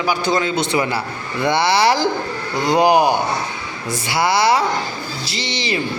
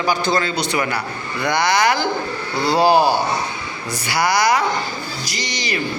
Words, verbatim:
পার্থক্য অনেকে বুঝতে পারে না। রাল র, ঝা জিম।